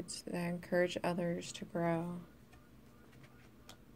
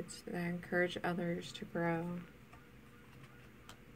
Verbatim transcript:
that encourage others to grow.